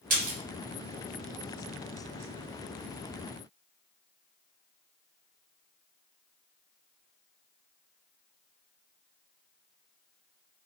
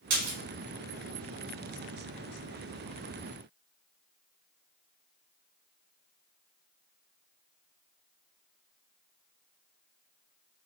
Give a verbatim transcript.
(no speech)